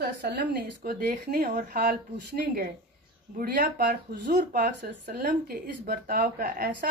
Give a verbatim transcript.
सल्लम ने इसको देखने और हाल पूछने गए। बुढ़िया पर हुजूर पाक सल्लम के इस बर्ताव का ऐसा